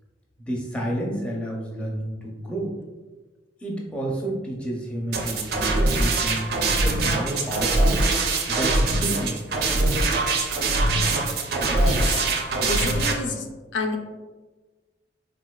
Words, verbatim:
This silence allows learning to grow. It also teaches human to be patient when technology becomes overwhelming. It is an